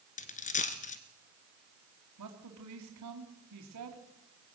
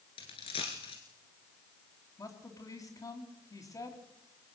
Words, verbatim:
Must the police come? he said.